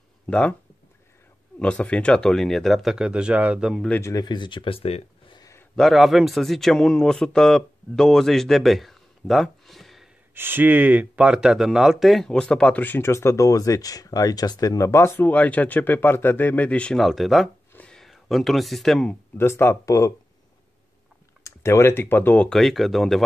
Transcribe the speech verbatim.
Da? Nu o să fie niciodată o linie dreaptă, că deja dăm legile fizicii peste. Dar avem, să zicem, un o sută douăzeci de B. Da? Și partea de înalte, o sută patruzeci și cinci o sută douăzeci, aici se termină basul, aici începe partea de medii și înalte, da? Într-un sistem de ăsta, pe, teoretic pe două căi, că de undeva